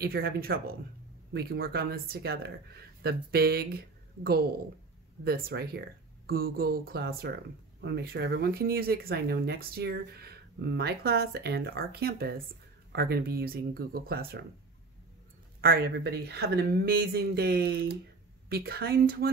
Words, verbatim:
if you're having trouble, we can work on this together. The big goal, this right here, Google Classroom. I want to make sure everyone can use it because I know next year my class and our campus are going to be using Google Classroom. All right, everybody, have an amazing day. Be kind to one